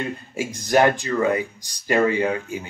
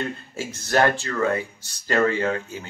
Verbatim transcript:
exaggerate stereo image.